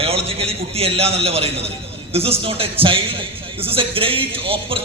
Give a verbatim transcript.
Biologically കുട്ടിയല്ല എന്നല്ല പറയുന്നത്. This is not A child, this is A great opportunity.